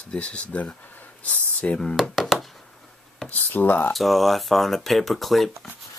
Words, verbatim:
This is the SIM slot. So I found a paper clip